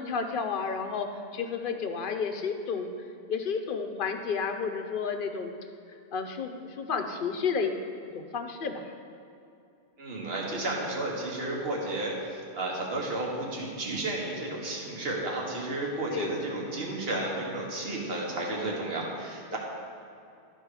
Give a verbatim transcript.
跳跳啊，然后去喝喝酒啊，也是一种也是一种缓解啊，或者说那种，呃，抒抒放情绪的一种方式吧。嗯，哎，就像你说的，其实过节，呃，很多时候不局局限于这种形式，然后其实过节的对。这种精神和这种气氛才是最重要的。但